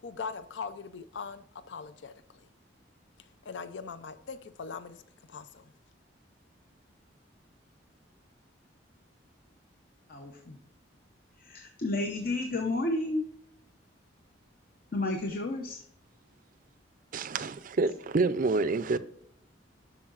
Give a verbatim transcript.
who God have called you to be unapologetically. And I yield my mic. Thank you for allowing me to speak, Apostle. Powerful. Lady, good morning. The mic is yours. Good, good morning. Good